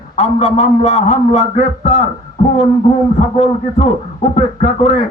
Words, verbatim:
আমরা মামলা হামলা গ্রেফতার খুন গুম সকল কিছু উপেক্ষা করে